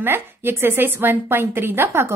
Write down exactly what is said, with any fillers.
நம்ம exercise one point three தான் பார்க்க